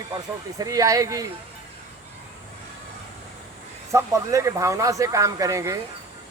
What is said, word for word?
परसों तीसरी आएगी। सब बदले की भावना से काम करेंगे